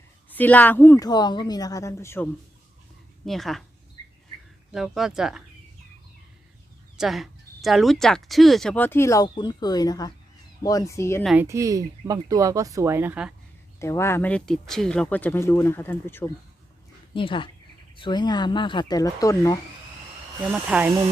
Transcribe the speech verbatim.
ศิลาหุ้มทองก็มีนะคะท่านผู้ชมนี่ค่ะเราก็จะจะจะรู้จักชื่อเฉพาะที่เราคุ้นเคยนะคะบอลสีอันไหนที่บางตัวก็สวยนะคะแต่ว่าไม่ได้ติดชื่อเราก็จะไม่รู้นะคะท่านผู้ชมนี่ค่ะสวยงามมากค่ะแต่ละต้นเนาะเดี๋ยวมาถ่ายมุม